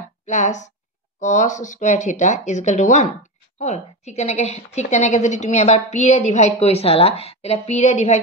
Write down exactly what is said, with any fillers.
plus cos square থিটা is equal to one হল ঠিক তেনেকৈ ঠিক তেনেকৈ যদি তুমি এবাৰ p ৰে ডিভাইড কৰি চালা তেতিয়া p ৰে ডিভাইড